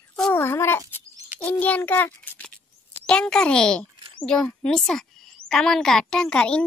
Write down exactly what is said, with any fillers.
ओ हमारा इंडियन का टैंकर है, जो मिसा कमान का टैंकर।